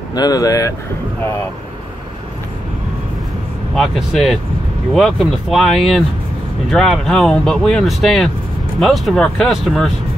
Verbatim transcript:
None of that. Uh, like I said, you're welcome to fly in and drive it home, but we understand most of our customers